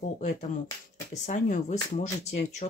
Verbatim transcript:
по этому описанию вы сможете четко